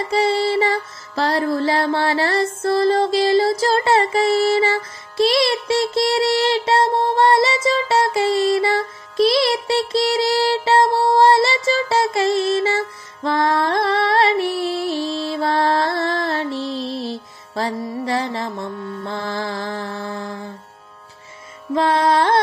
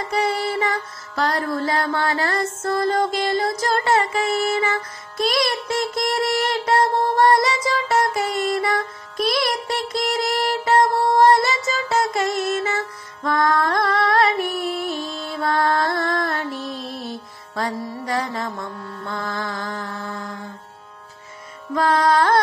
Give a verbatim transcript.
పరుల మనస్సులు గెలుచుటకైనా కీర్తి కిరీటము వలచుటకైనా కీర్తి కిరీటము వలచుటకైనా వాణి వాణి వందనమమ్మా.